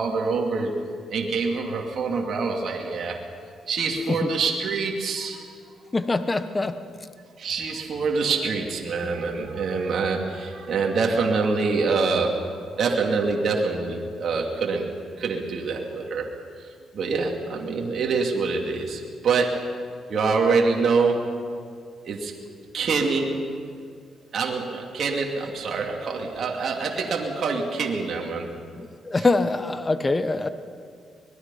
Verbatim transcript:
called her over and gave her her phone number. I was like, yeah, she's for the streets. She's for the streets, man, and and, uh, and definitely, uh, definitely, definitely uh, couldn't couldn't do that with her. But yeah, I mean, it is what it is. But you already know it's Kenny. I'm Kenneth. I'm sorry. I call you. I, I, I think I'm gonna call you Kenny now, man. Okay. Uh